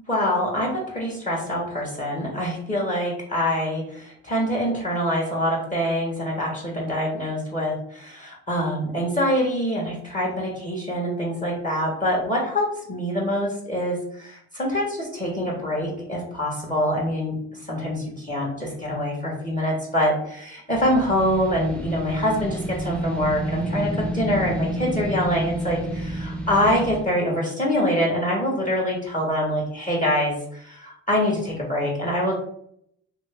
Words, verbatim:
Well, I'm a pretty stressed out person. I feel like I tend to internalize a lot of things, and I've actually been diagnosed with um, anxiety, and I've tried medication and things like that. But what helps me the most is sometimes just taking a break if possible. I mean, sometimes you can't just get away for a few minutes, but if I'm home and, you know, my husband just gets home from work and I'm trying to cook dinner and my kids are yelling, it's like, I get very overstimulated and I will literally tell them like, "Hey guys, I need to take a break." And I will